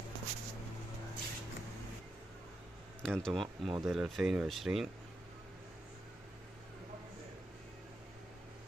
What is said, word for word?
انتم موديل ألفين وعشرين.